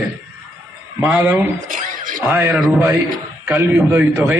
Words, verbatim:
மாதம் ஆயிரம் ரூபாய் கல்வி உதவித்தொகை